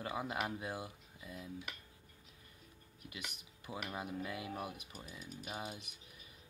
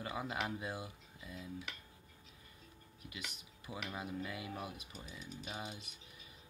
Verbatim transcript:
Put it on the anvil, and you just put in a random name. I'll just put in Daz.